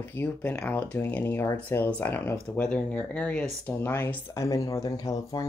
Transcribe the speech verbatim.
If you've been out doing any yard sales, I don't know if the weather in your area is still nice. I'm in Northern California.